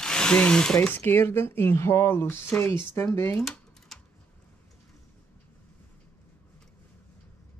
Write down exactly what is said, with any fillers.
Venho pra esquerda, enrolo seis também.